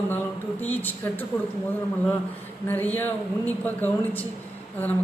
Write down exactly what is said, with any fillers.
இருந்தாலும் to teach கற்றுக் கொடுக்கும்போது நம்மளால் நிறையா உன்னிப்பாக கவனித்து அதை நம்ம